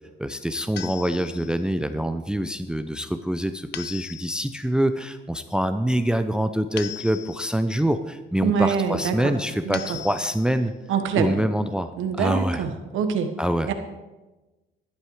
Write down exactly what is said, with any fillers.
Heu, c'était son grand voyage de l'année. Il avait envie aussi de de se reposer, de se poser. Je lui dis: «Si tu veux, on se prend un méga grand hôtel club pour cinq jours, mais on part Ouais, trois semaines. d'accord, Je fais pas d'accord. trois semaines En au club. même endroit». Ah ouais, D'accord, OK. ah ouais.